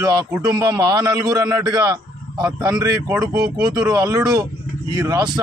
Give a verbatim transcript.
ఆ కుటుంబం ఆ నలుగురు అన్నట్టుగా ఆ తండ్రి, కొడుకు, కూతురు, అల్లుడు ఈ రాష్ట్ర